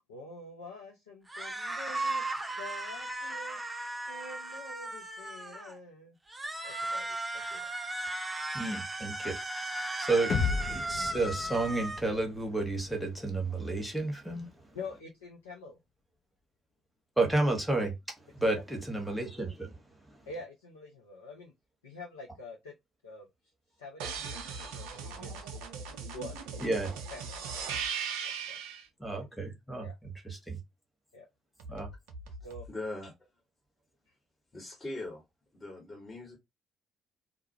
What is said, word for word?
ஓ வாசம் Mm, thank you. So it's a song in Telugu, but you said it's in a Malaysian film? No, it's in Tamil. Oh, Tamil, sorry. But it's in a Malaysian film. Yeah, it's in Malaysian film. I mean, we have like uh, that, uh, seven. Yeah. Oh, okay. Oh, yeah. Interesting. Yeah. Wow. So the the scale, the the music